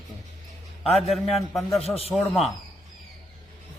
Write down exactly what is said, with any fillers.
આ દરમિયાન પંદરસો સોળમાં